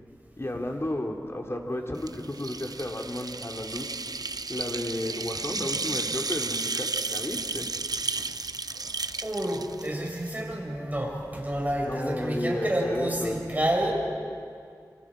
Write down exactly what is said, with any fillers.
Y hablando, o sea, aprovechando que justo sacaste a Batman a la luz, la de El Guasón, la última del Joker, el musical, ¿la viste? Uh, te soy sincero, no, no la vi. Desde que me dijeron que era un musical,